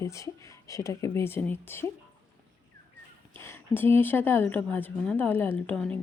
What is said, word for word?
দিয়েছি সেটাকে ভেজে নিচ্ছি। ঝিঙের সাথে আলুটা ভাজবো না, তাহলে আলুটা অনেক